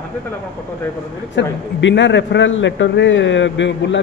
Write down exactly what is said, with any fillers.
बिना रेफराल लेटर रे बुला